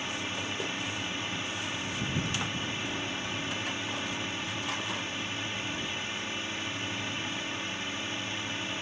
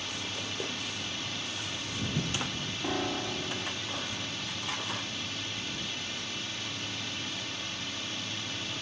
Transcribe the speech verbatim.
(no speech)